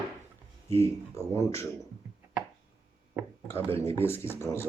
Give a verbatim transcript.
i połączył kabel niebieski z brązowym.